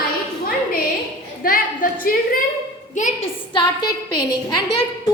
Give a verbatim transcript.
One day the, the children get started painting and they are